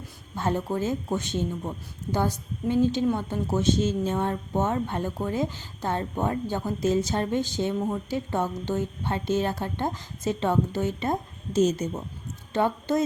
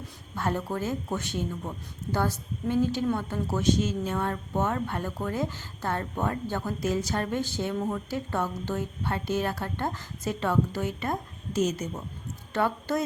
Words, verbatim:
ভালো করে কষিয়ে নেব। দশ মিনিটের মতন কষিয়ে নেওয়ার পর ভালো করে তারপর যখন তেল ছাড়বে সেই মুহূর্তে টক দই ফাটিয়ে রাখাটা সে টক দইটা দিয়ে দেব। টক দই